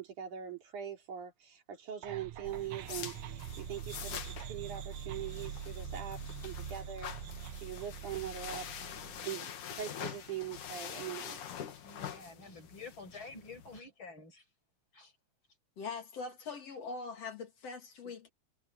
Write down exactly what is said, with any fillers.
together and pray for our children and families, and we thank you for the continued opportunities through this app to come together, to lift one another up. In Christ Jesus' name we pray. Amen. Have a beautiful day, beautiful weekend. Yes, love to you all. Have the best week.